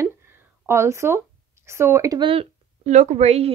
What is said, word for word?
also, so it will look very